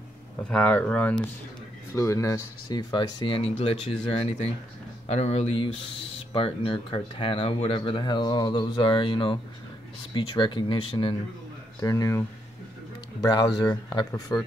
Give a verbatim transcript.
of how it runs, fluidness, see if I see any glitches or anything. I don't really use Spartan or Cortana, whatever the hell all those are, you know, speech recognition and their new browser. I prefer